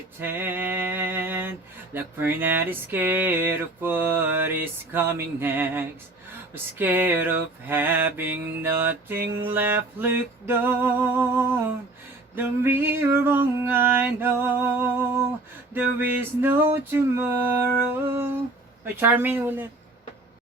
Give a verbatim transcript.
pretend like we're not scared of what is coming next. We're scared of having nothing left. Look, don't, don't be wrong, I know there is no tomorrow. May Charmaine ulit.